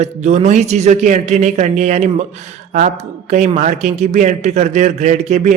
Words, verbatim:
दोनों ही चीज़ों की एंट्री नहीं करनी है, यानी आप कहीं मार्किंग की भी एंट्री कर दे और ग्रेड के भी